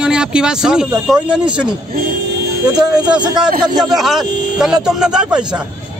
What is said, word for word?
उन्होंने आपकी बात सुनी? कोई ने नहीं सुनी। ये तो ये तो शिकायत कर दिया हाथ, कल तुमने दे पैसा।